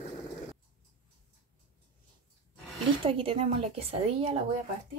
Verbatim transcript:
Listo, aquí tenemos la quesadilla, la voy a partir.